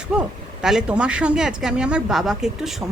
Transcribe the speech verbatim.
তাহলে তোমার সঙ্গে আজকে আমি আমার বাবাকে একটু